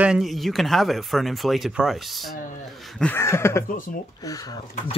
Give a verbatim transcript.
Then you can have it for an inflated price. Uh, I've got some all-stars.